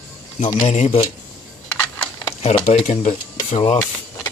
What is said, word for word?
Not many, but had a bacon, but fell off.